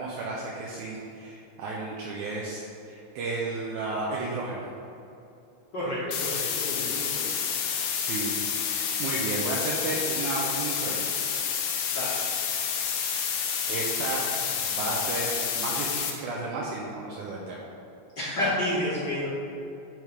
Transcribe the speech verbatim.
Muchas gracias que sí, hay mucho y es el, ah, el hidrógeno. Correcto, correcto, muy bien, muy bien. Sí, muy bien, voy a hacerte una última pregunta. Dale. Esta va a ser más difícil que las demás si no conoces el tema. Ay, Dios mío.